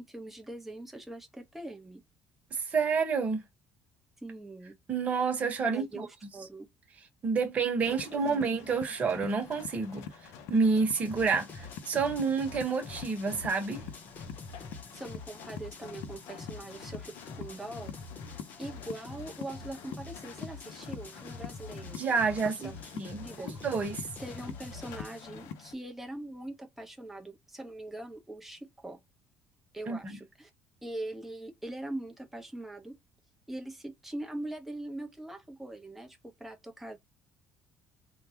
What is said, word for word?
filmes de desenho se eu tivesse T P M. Sério? Sim. Nossa, eu choro em Aí eu todos. choro. Independente do momento, eu choro. Eu não consigo me segurar. Sou muito emotiva, sabe? Se eu me compareço também com o personagem, se eu fico com dó, igual o Auto da Compadecida. Você já assistiu? O filme brasileiro? Já, já Auto da assisti. Compadecida? Os dois. Teve um personagem que ele era muito apaixonado, se eu não me engano, o Chicó, eu Uhum. acho. E ele, ele era muito apaixonado. E ele se tinha. A mulher dele meio que largou ele, né? Tipo, pra tocar